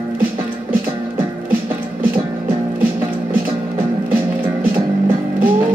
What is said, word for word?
(no speech)